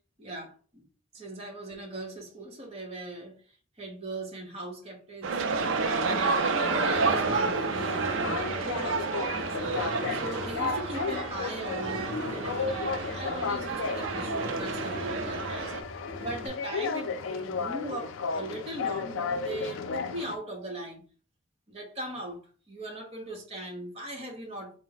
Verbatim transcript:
Yeah, since I was in a girls' school, so there were head girls and house captains and uh, house moms. So they used to keep an eye on me. And I always used to appreciate girls helping others. But the time it grew up a little long, they put me out of the line. That come out. You are not going to stand. Why have you not